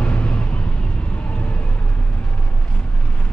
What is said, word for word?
(no speech)